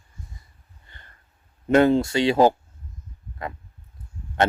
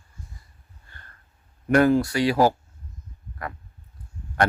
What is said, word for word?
หนึ่งสี่หกครับอัน